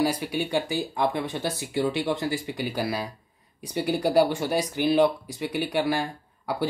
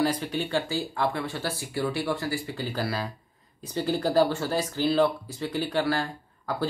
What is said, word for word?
इस पर क्लिक करते ही आपके पास होता है सिक्योरिटी का ऑप्शन, तो इस पर क्लिक करना है। इस पर क्लिक करते आपको होता है स्क्रीन लॉक, इस पर क्लिक करना है। आपको